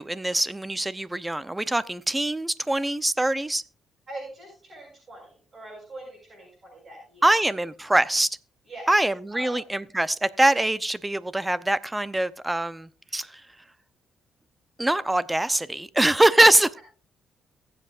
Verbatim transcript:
in this and when you said you were young? Are we talking teens, twenties, thirties? I just turned twenty, or I was going to be turning twenty that I year. am impressed. I Yes, am really um impressed at that age to be able to have that kind of, um not audacity.